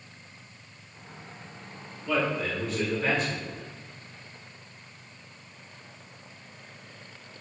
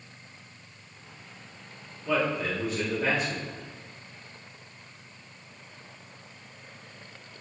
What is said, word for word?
What, then, was in the basket?